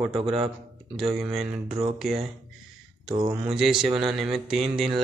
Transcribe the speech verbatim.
Photograph जो कि मैंने ड्रॉ किया है। तो मुझे इसे बनाने में तीन दिन